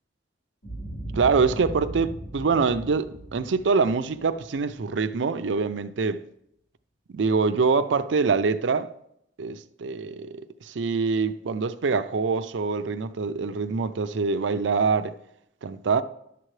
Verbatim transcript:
Claro, es que aparte, pues bueno, ya en sí toda la música pues tiene su ritmo y obviamente, digo, yo aparte de la letra, este, sí, cuando es pegajoso, el ritmo te, el ritmo te hace bailar, cantar.